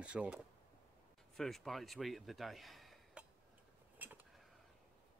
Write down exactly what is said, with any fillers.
So, first bite to eat of the day.